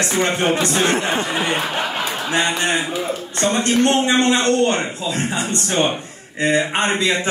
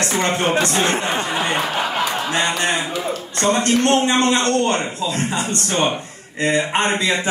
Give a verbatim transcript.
Stor applåd på slutet där, känner vi. Men eh, som i många, många år har alltså eh, arbetat